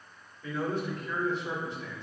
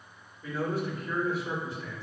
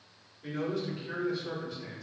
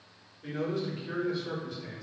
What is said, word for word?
We noticed a curious circumstance.